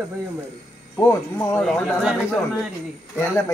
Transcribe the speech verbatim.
போ சும்மா